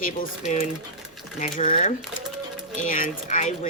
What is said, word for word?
tablespoon measure. And I will